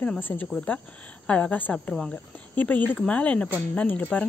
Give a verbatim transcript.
நம்ம செஞ்சு கொடுத்தா அழகாக சாப்பிட்ருவாங்க. இப்போ இதுக்கு மேலே என்ன பண்ணணும்னா, நீங்கள் பாருங்கள்